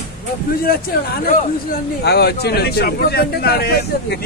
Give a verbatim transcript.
future వచ్చాడు వచ్చిండు